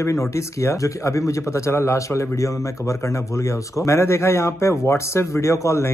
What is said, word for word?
भी नोटिस किया, जो कि अभी मुझे पता चला लास्ट वाले वीडियो में मैं कवर करना भूल गया उसको। मैंने देखा यहाँ पे व्हाट्सएप वीडियो कॉल नहीं